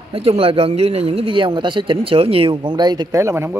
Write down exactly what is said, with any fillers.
Nói chung là gần như là những cái video người ta sẽ chỉnh sửa nhiều, còn đây thực tế là mình không có